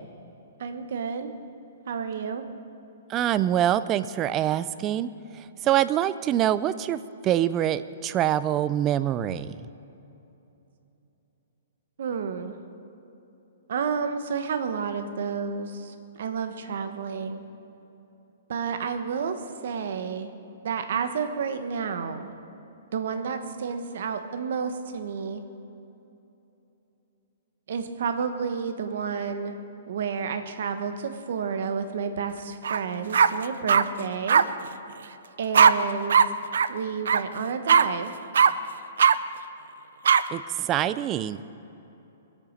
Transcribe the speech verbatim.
I'm good. How are you? I'm well, thanks for asking. So I'd like to know what's your favorite travel memory? Hmm. Um, so I have a lot of those. I love traveling, but I will say that as of right now, the one that stands out the most to me is probably the one where I traveled to Florida with my best friend for my birthday, and we went on a dive. Exciting.